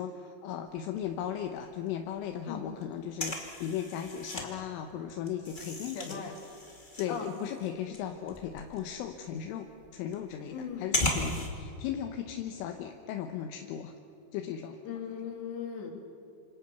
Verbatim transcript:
呃，比如说面包类的，就面包类的话，嗯、我可能就是里面加一些沙拉啊，或者说那些培根之类的。对，哦、不是培根，是叫火腿吧，更瘦，纯肉、纯肉之类的。嗯、还有甜品，甜品我可以吃一小点，但是我不能吃多，就这种。嗯。